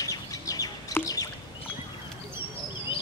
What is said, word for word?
(no speech)